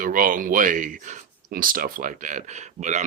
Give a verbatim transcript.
the wrong way and stuff like that. But I'm